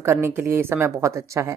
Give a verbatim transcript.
करने के लिए ये समय बहुत अच्छा है।